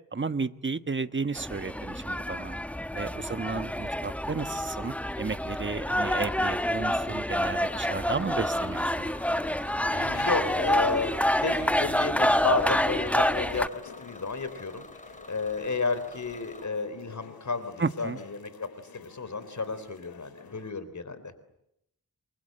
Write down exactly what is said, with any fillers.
Ama midyeyi denediğini söyledin şimdi bana. Eee, o zaman mutfakta nasılsın? Yemekleri, hani, evde yapıyor musun? Genelde dışarıdan mı besleniyorsun? Hem özellikle yemek yapmak istediğim zaman yapıyorum. Eee, eğer ki, eee, ilham Hı kalmadıysa, hı. hani, yemek yapmak istemiyorsam o zaman dışarıdan söylüyorum yani. Bölüyorum genelde.